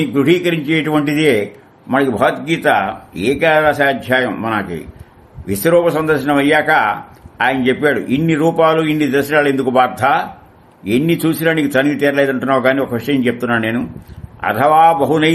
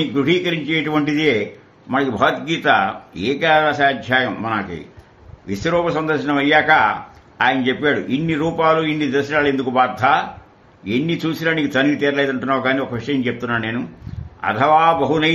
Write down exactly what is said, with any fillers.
గృహీకరించేటువంటిదే మనకి భగవద్గీత ఏకాదశాధ్యాయం. మనకి విశ్వరూప సందర్శనం అయ్యాక ఆయన చెప్పాడు, ఇన్ని రూపాలు ఇన్ని దర్శనాలు ఎందుకు బాధ, ఎన్ని చూసినా నీకు తనివి తీరలేదంటున్నావు. కానీ ఒక విషయం చెప్తున్నాను నేను, అథవా బహునై